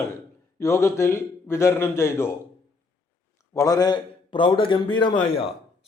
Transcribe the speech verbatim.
യോഗത്തിൽ വിതരണം ചെയ്തു. വളരെ പ്രൗഢഗംഭീരമായ